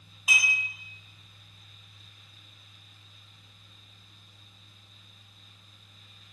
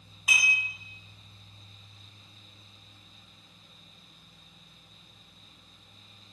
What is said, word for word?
(no speech)